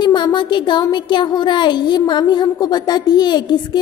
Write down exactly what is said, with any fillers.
मामा के गांव में क्या हो रहा है, ये मामी हमको बताती है। किसके